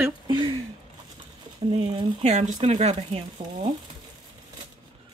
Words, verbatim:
And then here, I'm just going to grab a handful.